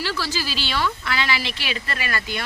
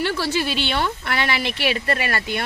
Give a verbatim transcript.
இன்னும் கொஞ்சம் விரியும், ஆனால் நான் இன்னைக்கு எடுத்துடுறேன் எல்லாத்தையும்.